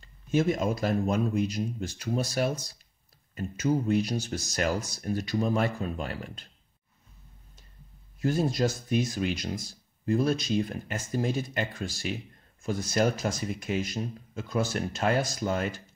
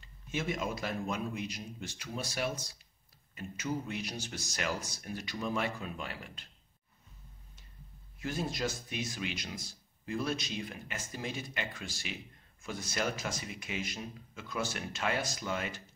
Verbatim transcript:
Here we outline one region with tumor cells and two regions with cells in the tumor microenvironment. Using just these regions, we will achieve an estimated accuracy for the cell classification across the entire slide